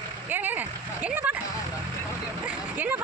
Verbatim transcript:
ஏங்க என்ன பார்க்க என்ன